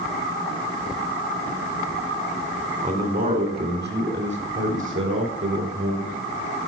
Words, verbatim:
On the morrow, Genji and his party set off for their home.